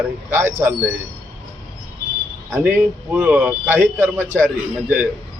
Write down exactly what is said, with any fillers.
काय चाललंय. आणि काही कर्मचारी म्हणजे